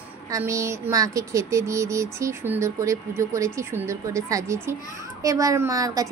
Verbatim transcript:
আমি মাকে খেতে দিয়ে দিয়েছি, সুন্দর করে পুজো করেছি, সুন্দর করে সাজিয়েছি। এবার মার কাছে